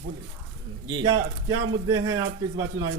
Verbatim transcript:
बोलिए क्या क्या मुद्दे हैं आपके इस बार चुनाव